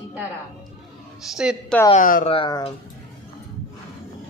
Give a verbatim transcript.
Sitaram. Sitaram.